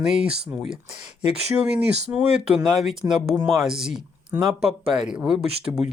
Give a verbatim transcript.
не існує. Якщо він існує, то навіть на бумазі, на папері. Вибачте, будь